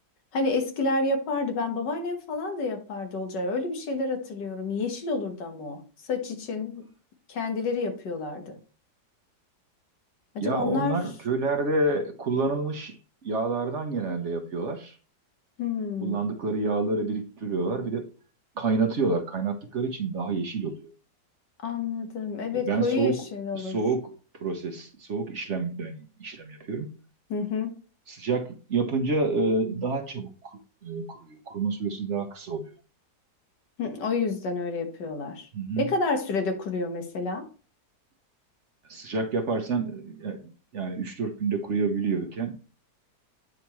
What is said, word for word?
Hani eskiler yapardı. Ben babaannem falan da yapardı Olcay. Öyle bir şeyler hatırlıyorum. Yeşil olurdu ama o. Saç için kendileri yapıyorlardı. Acaba Ya onlar onlar köylerde kullanılmış yağlardan genelde yapıyorlar. hmm, Kullandıkları yağları biriktiriyorlar. Bir de kaynatıyorlar. Kaynattıkları için daha yeşil oluyor. anladım. Evet, Ben koyu soğuk yeşil olur. soğuk proses, soğuk işlemden işlem yapıyorum. Hı hı. Sıcak yapınca e, daha çabuk e, kuruyor. Kuruma süresi daha kısa oluyor. Hı, o yüzden öyle Hı yapıyorlar. Ne hı. kadar sürede kuruyor mesela? Sıcak yaparsan e, yani üç dört günde kuruyabiliyorken